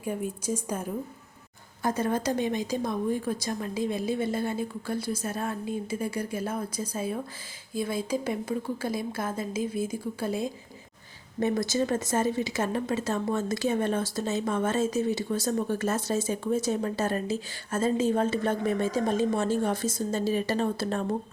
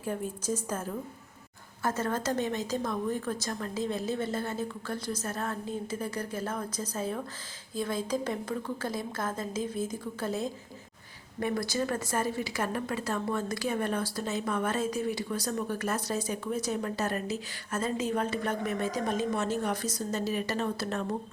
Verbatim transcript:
ఇక ఇచ్చేస్తారు. ఆ తర్వాత మేమైతే మా ఊరికి వచ్చామండి. వెళ్ళి వెళ్ళగానే కుక్కలు చూసారా అన్నీ ఇంటి దగ్గరికి ఎలా వచ్చేసాయో. ఇవైతే పెంపుడు కుక్కలేం కాదండి, వీధి కుక్కలే. మేము వచ్చిన ప్రతిసారి వీటికి అన్నం పెడతాము, అందుకే అవి అలా వస్తున్నాయి. మా వారైతే వీటి కోసం ఒక గ్లాస్ రైస్ ఎక్కువే చేయమంటారండి. అదండి ఇవాళ వ్లాగ్. మేమైతే మళ్ళీ మార్నింగ్ ఆఫీస్ ఉందండి, రిటర్న్ అవుతున్నాము.